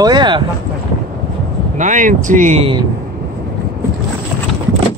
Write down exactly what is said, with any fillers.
Oh yeah. nineteen.